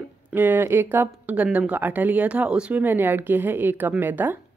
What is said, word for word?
एक कप गंदम का आटा लिया था, उसमें मैंने ऐड किया है एक कप मैदा।